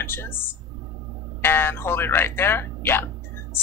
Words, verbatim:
inches and hold it right there. Yeah.